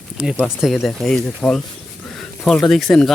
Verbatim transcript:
এই পাশ থেকে দেখা, এই যে ফল, ফলটা দেখছেন।